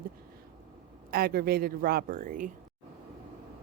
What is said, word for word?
aggravated robbery.